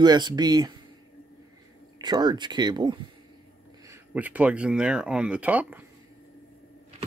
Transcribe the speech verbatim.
U S B charge cable, which plugs in there on the top.